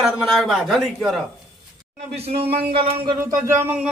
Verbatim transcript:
मनाएको बा झली कर विष्णु मंगलम गरुत जय मंगल